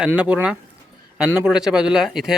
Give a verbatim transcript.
अन्नपूर्णा अन्नपूर्णाच्या बाजूला इथे